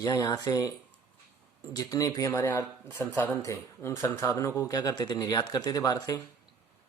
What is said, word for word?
या यहाँ से जितने भी हमारे यहाँ संसाधन थे उन संसाधनों को क्या करते थे, निर्यात करते थे बाहर से,